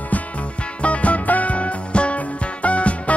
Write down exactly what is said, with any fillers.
(no speech)